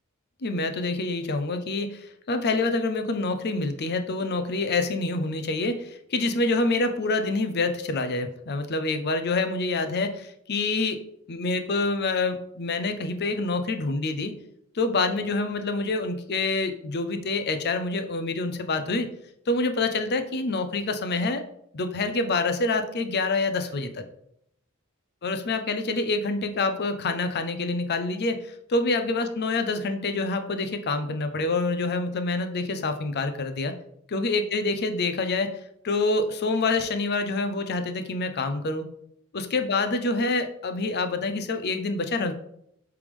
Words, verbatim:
जी, मैं तो देखिए यही चाहूँगा कि अ, पहली बात अगर मेरे को नौकरी मिलती है तो वो नौकरी ऐसी नहीं होनी चाहिए कि जिसमें जो है मेरा पूरा दिन ही व्यर्थ चला जाए। अ, मतलब एक बार जो है मुझे याद है कि मेरे को अ, मैंने कहीं पे एक नौकरी ढूँढी थी, तो बाद में जो है मतलब मुझे उनके जो भी थे एचआर मुझे अ, मेरी उनसे बात हुई, तो मुझे पता चलता है कि नौकरी का समय है दोपहर के बारह से रात के ग्यारह या दस बजे तक। और उसमें आप कह लीजिए चलिए एक घंटे का आप खाना खाने के लिए निकाल लीजिए, तो भी आपके पास नौ या दस घंटे जो है आपको देखिए काम करना पड़ेगा और जो है मतलब मैंने तो देखिए साफ़ इनकार कर दिया। क्योंकि एक तरह देखिए देखा जाए तो सोमवार से शनिवार जो है वो चाहते थे कि मैं काम करूँ। उसके बाद जो है अभी आप बताएँ कि सिर्फ़ एक दिन बचा र